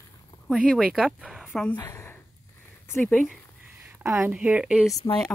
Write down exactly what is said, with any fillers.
when he wake up from sleeping. And here is my